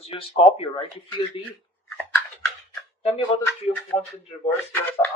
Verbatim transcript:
use Scorpio, right? You feel the... Tell me about the Three of Wands in reverse here.